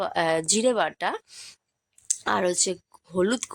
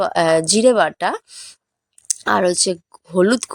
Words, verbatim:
জিরে বাটা আর হচ্ছে হলুদ